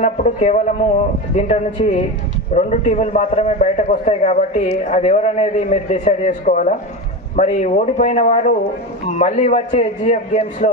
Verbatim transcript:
అన్నప్పుడు కేవలము దీంట్లో నుంచి రెండు టీములు మాత్రమే బయటకు వస్తాయి కాబట్టి అది ఎవరనేది మీరు డిసైడ్ చేసుకోవాలా. మరి ఓడిపోయిన వారు మళ్ళీ వచ్చే హెచ్జిఎఫ్ గేమ్స్లో